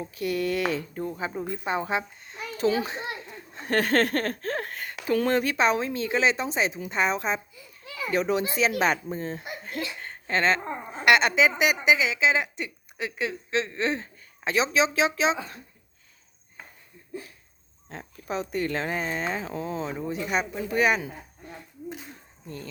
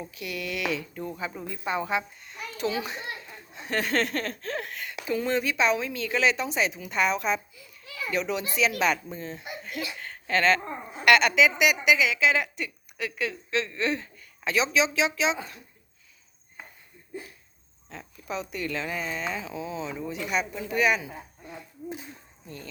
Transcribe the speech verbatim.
โอเคดูครับดูพี่เปาครับถุง ถุงมือพี่เปาไม่มีก็เลยต้องใส่ถุงเท้าครับเดี๋ยวโดนเสี้ยนบาดมือนะอ่ะเต้นเต้นเต้นกันกันนะถึกอึกอึกอึกอึกอ่ะยกยกยกยกอ่ะพี่เปาตื่นแล้วนะโอ้ดูสิครับเพื่อนๆนี่